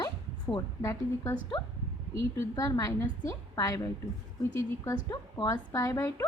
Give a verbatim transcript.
four, that is equals to e to the power minus j pi by two, which is equals to cos pi by two